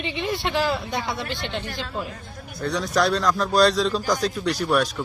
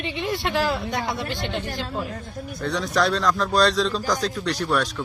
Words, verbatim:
Degree সেটা দেখা যাবে, সেটা হিসেব করে। এই জন্য চাইবেন আপনার বয়স যেরকম তার চেয়ে একটু বেশি বয়স্ক